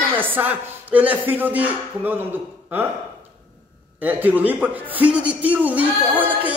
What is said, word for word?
começar, ele é filho de... Como é o nome do... Hã? É, Tirulipa? Filho de Tirulipa, olha quem é.